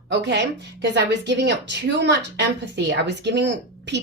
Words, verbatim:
okay? Because I was giving out too much empathy. I was giving people